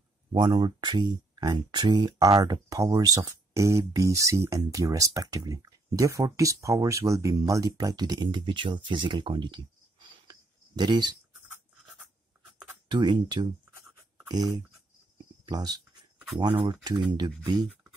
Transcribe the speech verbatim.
one over three and three are the powers of A, B, C and D respectively. Therefore, these powers will be multiplied to the individual physical quantity. That is two into A plus one over two into B